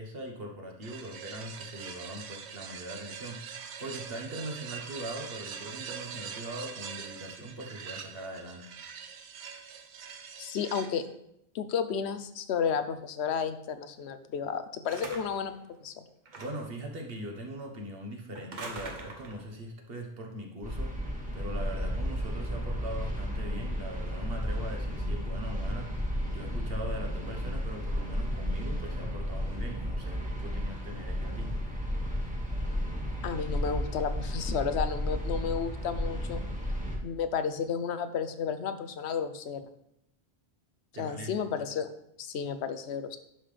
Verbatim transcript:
y corporativo que eran los que se llevaban pues la mayor atención, porque está internacional privado, pero el grupo internacional privado con dedicación pues se puede sacar adelante. Sí, aunque, ¿tú qué opinas sobre la profesora de internacional privado? ¿Te parece que es una buena profesora? Bueno, fíjate que yo tengo una opinión diferente al respecto, no sé si es que es por mi curso, pero la verdad con nosotros se ha portado bastante bien, la verdad no me atrevo a decir si es buena o mala, yo he escuchado de las dos personas, pero por lo menos conmigo pues se ha portado muy bien, no sé qué opinión tendrías a ti. A mí no me gusta la profesora, o sea, no me, no me gusta mucho, me parece que es una, me parece una persona grosera. O sea, sí me parece, sí me parece grosera.